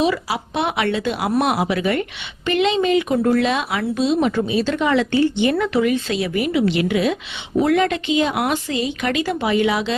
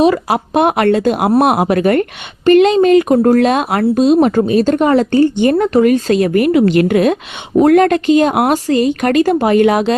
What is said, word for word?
அப்பா அல்லது அம்மா அவர்கள் பிள்ளை மேல் கொண்டுள்ள அன்பு மற்றும் எதிர்காலத்தில் என்ன தொழில் செய்ய வேண்டும் என்று உள்ளடக்கிய ஆசையை கடிதம் வாயிலாக